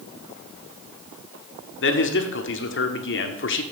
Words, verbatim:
Then his difficulties with her began, for she